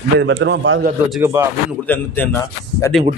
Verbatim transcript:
இந்த பத்திரமா பாதுகாத்து வச்சுக்கப்பா அப்படின்னு கொடுத்தா என்ன யார்ட்டையும் கொடுத்து